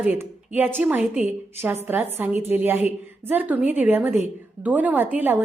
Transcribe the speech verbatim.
याची माहिती शास्त्रात सांगितलेली आहे. जर तुम्ही दिव्यामध्ये दोन वाती लावत